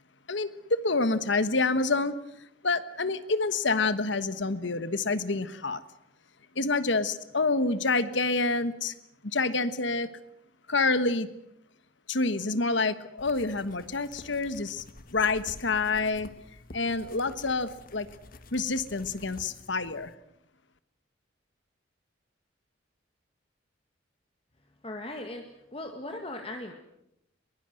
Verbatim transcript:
I mean, people romanticize the Amazon, but I mean, even Cerrado has its own beauty besides being hot. It's not just, oh, gigantic, gigantic, curly trees. It's more like, oh, you have more textures, this bright sky, and lots of like resistance against fire. All right. And well, what about anime?